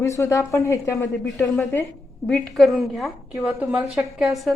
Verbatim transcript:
तुम्ही सुद्धा आपण ह्याच्यामध्ये बीटरमध्ये बीट करून घ्या किंवा तुम्हाला शक्य असेल